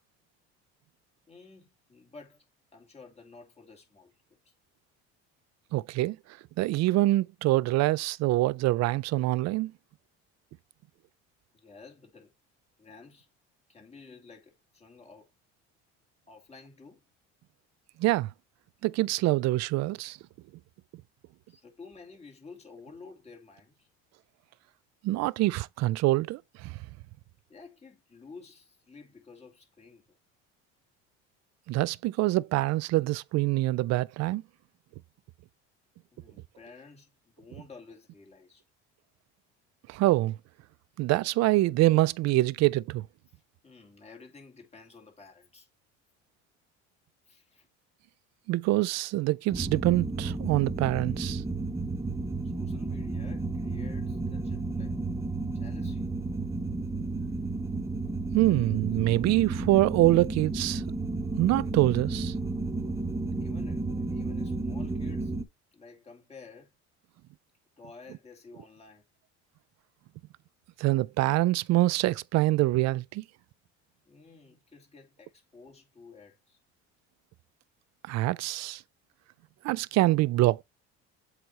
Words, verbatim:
Mm, but I'm sure that not for the small kids. Okay. The even toddlers, the what the rhymes on online. Yes, but the RAMs can be used like showing off, offline too. Yeah, the kids love the visuals. So too many visuals overload their minds. Not if controlled. Yeah, kids lose sleep because of screen. That's because the parents let the screen near the bad time. Mm, parents don't always realize. Oh, that's why they must be educated too. Mm, everything depends on the parents. Because the kids depend on the parents. Social media creates the je- like jealousy. Hmm, maybe for older kids, not told us. Like even even small kids like compare toys they see online. Then the parents must explain the reality. Mm, kids get exposed to ads. Ads, ads can be blocked.